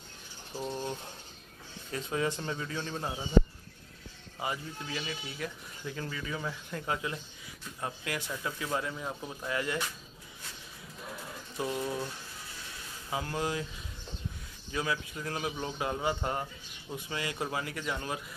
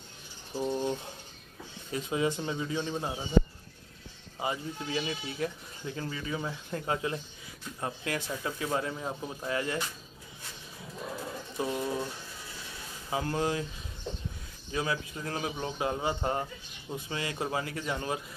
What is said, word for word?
तो इस वजह से मैं वीडियो नहीं बना रहा था। आज भी तबीयत नहीं ठीक है, लेकिन वीडियो मैंने कहा चलें अपने सेटअप के बारे में आपको बताया जाए। तो हम जो मैं पिछले दिनों में ब्लॉग डाल रहा था उसमें कुर्बानी के जानवर